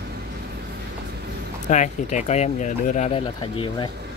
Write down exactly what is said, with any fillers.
Đây thì trẻ coi em giờ đưa ra đây là thả diều đây.